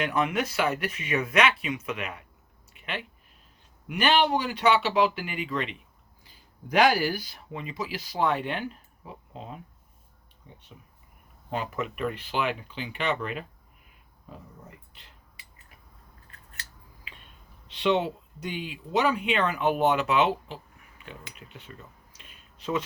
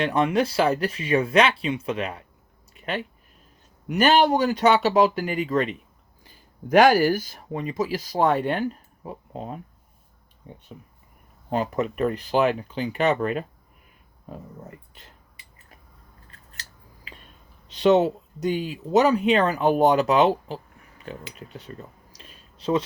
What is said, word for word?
And on this side, this is your vacuum for that. Okay? Now we're going to talk about the nitty-gritty. That is, when you put your slide in, oh, hold on. Got some, I want to put a dirty slide in a clean carburetor. Alright. So, the what I'm hearing a lot about, oh, gotta rotate this, we go. So it's